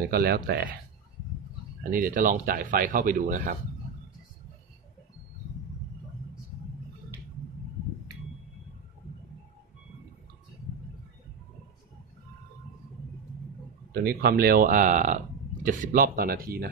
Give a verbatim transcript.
ก็แล้วแต่อันนี้เดี๋ยวจะลองจ่ายไฟเข้าไปดูนะครับตัวนี้ความเร็วอ่าเจ็ดสิบรอบต่อนาทีนะ